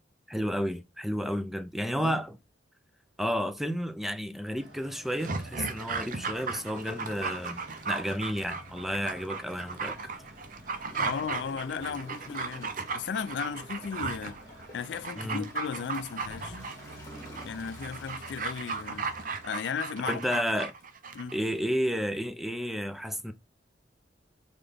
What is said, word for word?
حلو قوي، حلو قوي بجد. يعني هو اه فيلم يعني غريب كده شويه، تحس ان هو غريب شويه، بس هو بجد آه، لا جميل يعني، والله يعجبك قوي انا متاكد. اه اه لا لا، مربوط كله جامد، بس انا انا مشكلتي يعني في افلام كتير امم حلوه زمان ما سمعتهاش. يعني انا في افلام كتير قوي، آه يعني انا في طب مع. انت مم. ايه ايه ايه ايه حاسس